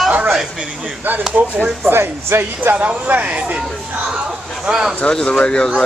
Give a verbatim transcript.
All right. ninety-four point five. Say, say, you thought I was lying, didn't you? I told you the radio's right.